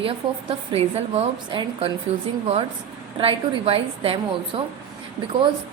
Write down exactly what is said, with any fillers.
of the phrasal verbs and confusing words. Try to revise them also, because